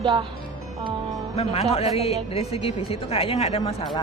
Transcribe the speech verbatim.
Udah uh, memang dari dari segi fisik itu kayaknya nggak ada masalah.